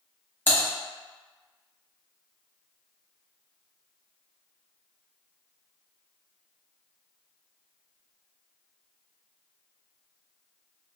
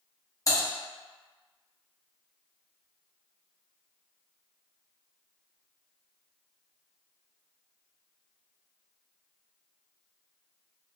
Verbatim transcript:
(no speech)